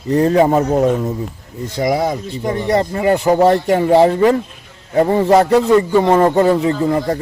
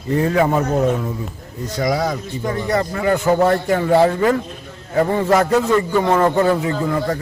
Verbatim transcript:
এই হলে আমার বড় অনুরোধ। এছাড়া আর কি, আপনারা সবাই কেন্দ্রে আসবেন এবং যাকে যোগ্য মনে করেন যোগ্য না তাকে